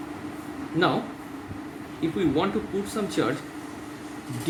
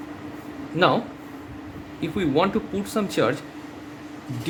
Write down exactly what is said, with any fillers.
Now if we want to put some charge,